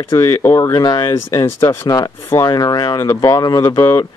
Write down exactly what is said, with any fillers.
organized and stuff's not flying around in the bottom of the boat.